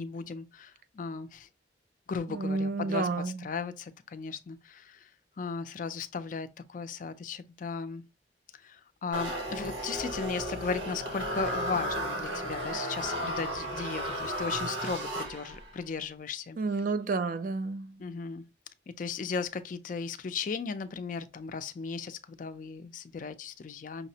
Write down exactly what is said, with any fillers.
не будем, а, грубо говоря, М, под вас да. подстраиваться. Это, конечно, а, сразу вставляет такой осадочек, да. А, вот действительно, если говорить, насколько важно для тебя, да, сейчас соблюдать ди диету, то есть ты очень строго придержи придерживаешься. М, ну да, да. Мгм. И то есть сделать какие-то исключения, например, там раз в месяц, когда вы собираетесь с друзьями.